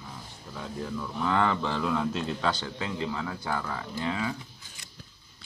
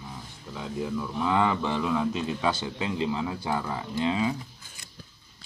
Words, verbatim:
Nah, setelah dia normal baru nanti kita setting gimana caranya